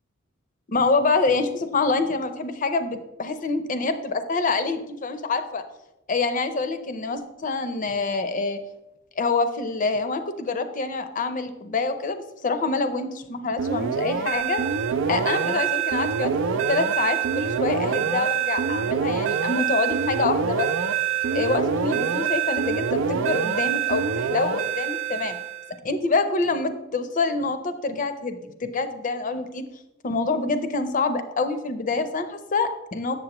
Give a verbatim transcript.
ما هو بقى يعني شوف سبحان الله، انت لما بتحبي الحاجه بت- بحس ان ان هي بتبقى سهله عليكي، فمش عارفه. يعني عايزه اقول لك ان مثلا آه، آه، هو في ال... هو انا كنت جربت يعني اعمل كوبايه وكده، بس بصراحه ما لونتش ما حرقتش ما عملتش اي حاجه. آه، انا بجد عايزه اقول لك انا قعدت فيها ثلاث ساعات، كل شويه اهزها وارجع اعملها. يعني اما تقعدي في حاجه واحده بس آه، وقت طويل، بس انت شايفه نتيجتها بتكبر قدامك او بتحلو قدامك، تمام. بس انت بقى كل لما توصلي لنقطه بترجعي تهدي، بترجعي تبداي من اول وجديد. فالموضوع بجد كان صعب قوي في البدايه، بس انا حاسه انه